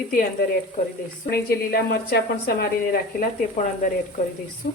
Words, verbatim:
તે અંદર એડ કરી દઈશું. આપણે જે લીલા મરચાં પણ સમારીને રાખેલા તે પણ અંદર એડ કરી દઈશું.